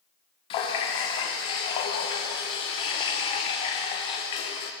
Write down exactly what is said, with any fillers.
(no speech)